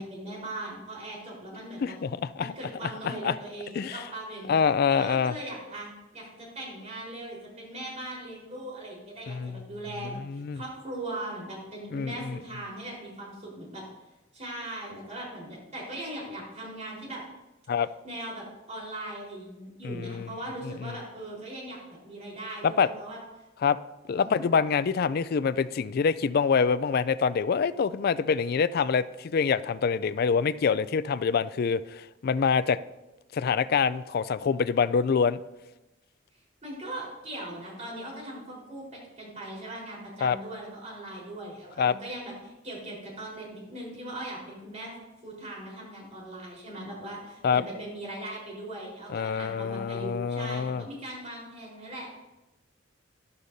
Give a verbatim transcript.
เป็นแม่บ้านพอแอร์จบแล้วมันเหมือนแบบเกิดความเลยตัวเองชอบมาเป็นอ่าอ่าอ่าก็เลยอยากอะอยากจะแต่งงานเร็วอยากจะเป็นแม่บ้านเลี้ยงลูกอะไรอย่างเงี้ยได้อยากจะแบบดูแลครอบครัวเหมือนแบบเป็นคุณแม่ฟูลไทม์ให้แบบมีความสุขเหมือนแบบใช่แต่ก็แบบเหมือนแต่ก็ยังอยากอยากทำงานที่แบบแนวแบบออนไลน์อยู่นะเพราะว่ารู้สึกว่าแบบเออก็ยังอยากแบบมีรายได้แล้วปัจเพราะว่าครับแล้วปัจจุบันงานที่ทำนี่คือมันเป็นสิ่งที่ได้คิดบ้างไว้บ้างไหมในตอนเด็กว่าเอ้ยโตขึ้นมาจะเป็นอย่างนี้ได้ทำอะไรที่ตัวเองอยากทำตอนเด็กๆไหมหรือว่าไม่เกี่ยวเลยที่ทำปัจจุบันคือมันมาจากสถานการณ์ของสังคมปัจจุบันล้วนมันก็เกี่ยวนะตอนนี้อ้อก็ทำควบคู่ไปกันไปใช่ไหมงานประจำด้วยแล้วก็ออนไลน์ด้วยมันก็ยังแบบเกี่ยวเกี่ยวกับตอนเด็กนิดนึงที่ว่าอ้ออยากเป็นคุณแม่ฟูลไทม์แล้วทำงานออนไลน์ใช่ไหมแบบว่ามันเป็นมีรายได้ไปด้วยเอาก็เอามาประยุกต์ใช่ก็มีการวางแผนไว้แหละ